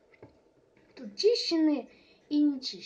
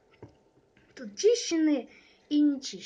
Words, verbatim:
тут ті щіни і інші